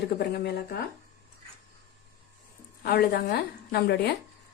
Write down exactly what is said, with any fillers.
இருக்கு பாருங்க மிளகாய். அவ்வளவுதாங்க நம்மளுடைய